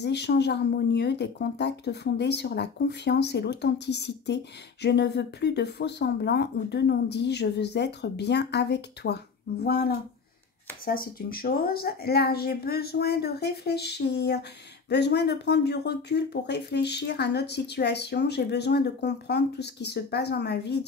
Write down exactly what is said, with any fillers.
échanges harmonieux, des contacts fondés sur la confiance et l'authenticité. Je ne veux plus de faux semblants ou de non-dits, je veux être bien avec toi. Voilà, ça c'est une chose. Là, j'ai besoin de réfléchir, besoin de prendre du recul pour réfléchir à notre situation. J'ai besoin de comprendre tout ce qui se passe dans ma vie.